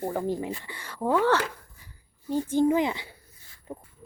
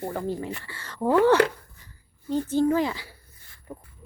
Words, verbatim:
ปูเรามีไหมนะคะโอ้มีจริงด้วยอ่ะ